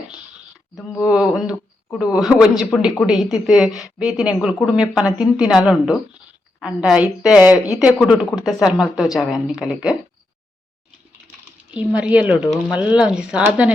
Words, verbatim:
ದುಂಬು ಒಂದು ಕುಡು ಒಂಜಿ ಪುಂಡಿ ಕುಡಿ ಇತ್ತಿತ್ತು ಬೇತಿನೆಂಗುಲು ಕುಡು ಮೆಪ್ಪನ ತಿಂತಿನಲುಂಡು ಅಂಡ ಇತ್ತೆ ಈತೆ ಕುಡುಟು ಕುಡ್ತ ಸಾರು ಮಲ್ತೋಜಾವೆ ಅನ್ನಿಕಲಿಗೆ ಈ ಮರಿಯಲ್ಲೋಡು ಮಲ್ಲ ಒಂಜಿ ಸಾಧನೆ